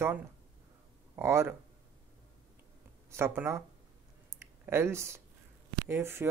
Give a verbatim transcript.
John or Sapna. Else, if you